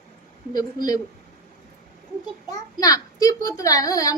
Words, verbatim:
লেবু লেবু না টিপ করতে দেয় না